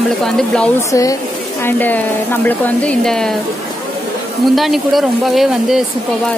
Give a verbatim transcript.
நம்மளுக்கு வந்து blouse and நம்மளுக்கு வந்து இந்த முந்தானி கூட ரொம்பவே வந்து சூப்பராக